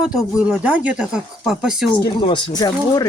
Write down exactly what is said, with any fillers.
Это было, да, где-то как по поселку. Заборы.